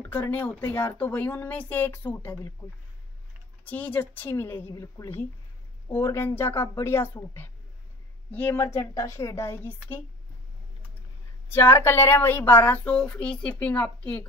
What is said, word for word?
करने होते यार तो वही उनमें से एक सूट है। बिल्कुल चीज अच्छी मिलेगी बिल्कुल ही, ऑर्गेन्जा का बढ़िया सूट है। ये मर्जेंटा शेड आएगी इसकी, चार कलर है, वही बारह सौ, फ्री शिपिंग आपकी।